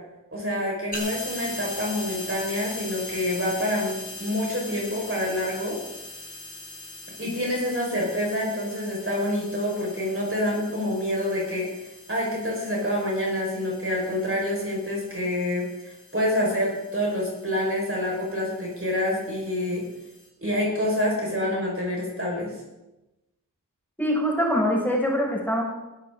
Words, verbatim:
O sea, que no es una etapa momentánea, sino que va para mucho tiempo, para largo. Y tienes esa certeza, entonces está bonito porque no te dan como miedo de que, ay, ¿qué tal si se acaba mañana? Sino que al contrario sientes que puedes hacer todos los planes a largo plazo que quieras y, y hay cosas que se van a mantener estables. Sí, justo como dices, yo creo que está